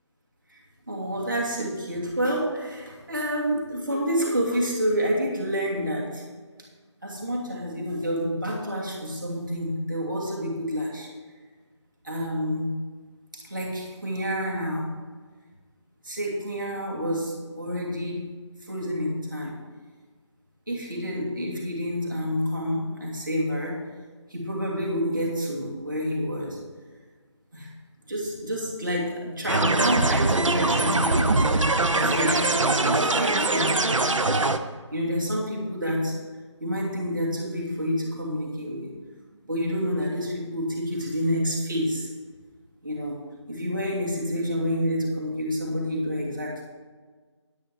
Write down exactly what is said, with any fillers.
Oh, that's so cute. Well, um, from this COVID story, I did learn that as much as you know there will be backlash for something, there will also be good lash. Um, like Queen Yara now. Say Queen Yara was already frozen in time. If he didn't, if he didn't um come and save her, he probably wouldn't get to where he was. Just, just like travel, trying to mention time as a as a human being. You know, there's some people that you might think they're too big for you to communicate with, but you don't know that these people will take you to the next phase. You know, if you were in a situation where you needed to communicate with somebody, you know exactly